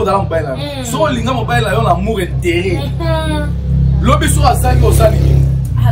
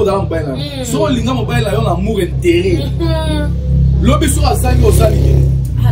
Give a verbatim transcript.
dans mobile là so linga mobile là yo na mour intérêt lobi so azali ozali